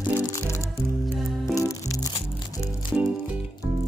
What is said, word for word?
(no speech)